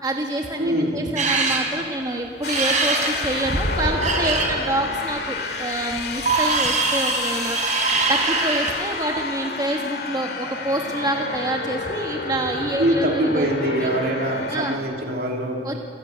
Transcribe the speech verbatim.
అది చేశాను ఇది చేశానని మాత్రం నేను ఎప్పుడు ఏ పోస్ట్ చేయను. కాకపోతే ఏమైనా డాక్స్ నాకు మిస్ అయ్యి వస్తే ఒకవేళ తప్పిపోయేస్తే వాటిని నేను ఫేస్బుక్లో ఒక పోస్ట్ లాగా తయారు చేసి ఇట్లా ఈ ఏరియాలో